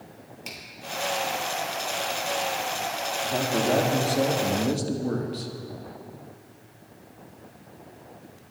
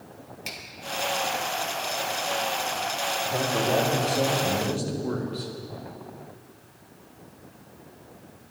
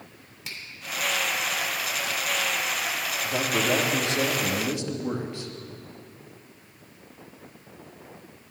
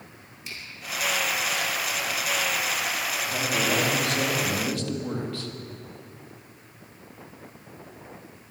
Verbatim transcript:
Doctor writing himself on a list of words.